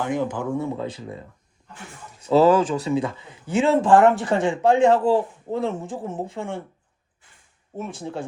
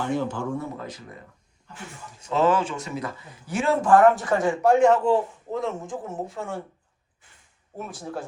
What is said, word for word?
아니면 바로 넘어가실래요? 어, 좋습니다. 이런 바람직한 자세 빨리 하고 오늘 무조건 목표는 우물친절까지